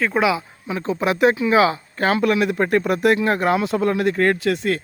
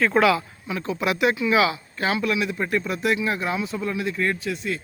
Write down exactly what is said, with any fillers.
కూడా మనకు ప్రత్యేకంగా క్యాంపులు అనేది పెట్టి ప్రత్యేకంగా గ్రామ సభలు అనేది క్రియేట్ చేసి